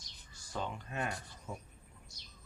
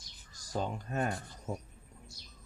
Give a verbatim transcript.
สองห้าหก